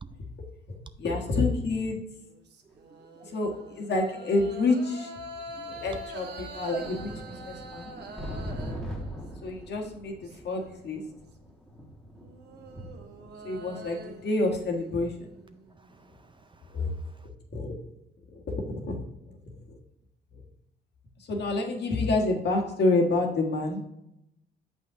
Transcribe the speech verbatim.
He has two kids, so he's like a rich entrepreneur, like a rich businessman. So he just made the Forbes list. So it was like the day of celebration. So now let me give you guys a backstory about the man.